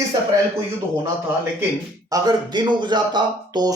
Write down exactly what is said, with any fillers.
इक्कीस अप्रैल को युद्ध होना था, लेकिन अगर दिन उग जाता तो